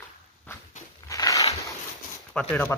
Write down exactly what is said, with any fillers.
പത്ത് ഇട